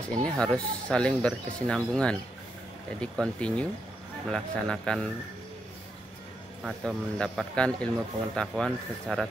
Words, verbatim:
ini harus saling berkesinambungan. Jadi continue melaksanakan atau mendapatkan ilmu pengetahuan secara